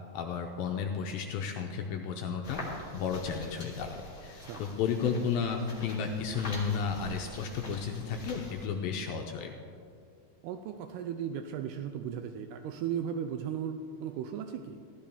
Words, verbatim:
আবার পণ্যের বৈশিষ্ট্য সংক্ষেপে বোঝানোটা বড় চ্যালেঞ্জ হয়ে দাঁড়ায়। তো পরিকল্পনা কিংবা কিছু নমুনা আর স্পষ্ট পরিস্থিতি থাকলে এগুলো বেশ সহজ হয়। অল্প কথায় যদি ব্যবসার বিশেষত বোঝাতে চাই, আকর্ষণীয়ভাবে বোঝানোর কোনো কৌশল আছে কি?